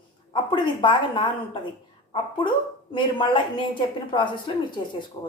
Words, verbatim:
అప్పుడు ఇది బాగా నానుంటుంది. అప్పుడు మీరు మళ్ళీ నేను చెప్పిన ప్రాసెస్లో మీరు చేసేసుకోవచ్చు.